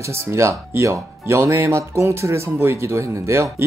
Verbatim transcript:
외쳤습니다. 이어 연애의 맛 꽁트를 선보이기도 했는데요. 이